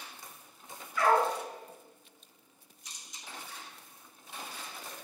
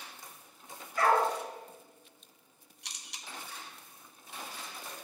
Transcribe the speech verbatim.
(no speech)